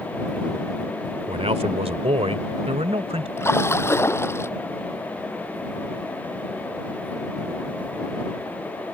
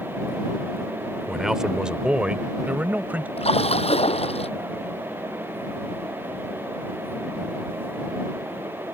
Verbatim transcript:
When Alfred was a boy, there were no print...